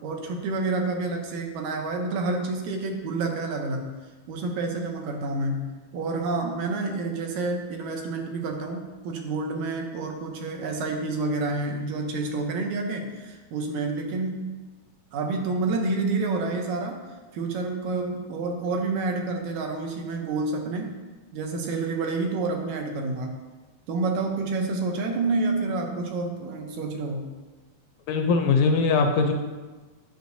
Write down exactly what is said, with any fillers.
और छुट्टी वगैरह का भी अलग से एक बनाया हुआ है, मतलब हर चीज़ की एक एक गुल्लक है अलग अलग, उसमें पैसे जमा करता हूँ मैं। और हाँ, मैं ना जैसे इन्वेस्टमेंट भी करता हूँ कुछ गोल्ड में और कुछ एस आई पीज वगैरह हैं जो अच्छे स्टॉक हैं इंडिया के उसमें। लेकिन अभी तो मतलब धीरे धीरे हो रहा है ये सारा, फ्यूचर को और और भी मैं ऐड करते जा रहा हूँ इसी में गोल्स अपने, जैसे सैलरी बढ़ेगी तो और अपने ऐड करूँगा। तुम बताओ कुछ ऐसे सोचा है तुमने या फिर आप कुछ और सोच रहे हो? बिल्कुल, मुझे भी आपका जो